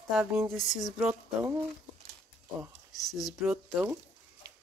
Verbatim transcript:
Tá vindo esses brotão, ó, esses brotão.